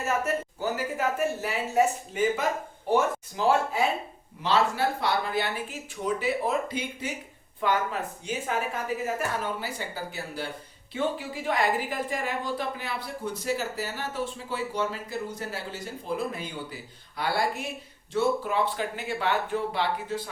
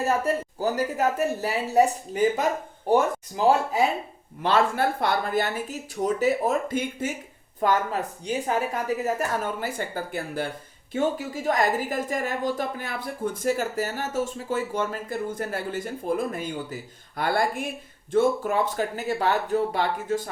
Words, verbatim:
जाते हैं, कौन देखे जाते हैं, लैंडलेस लेबर और स्मॉल एंड मार्जिनल फार्मर, यानी कि छोटे और ठीक ठीक फार्मर्स, ये सारे कहाँ देखे जाते हैं, अनऑर्गेनाइज सेक्टर के अंदर। क्यों? क्योंकि जो एग्रीकल्चर है वो तो अपने आप से खुद से करते हैं ना, तो उसमें कोई गवर्नमेंट के रूल्स एंड रेगुलेशन फॉलो नहीं होते। हालांकि जो क्रॉप्स कटने के बाद जो बाकी जो